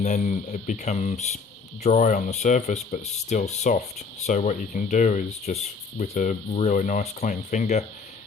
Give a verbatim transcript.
and then it becomes dry on the surface but still soft. So what you can do is just with a really nice clean finger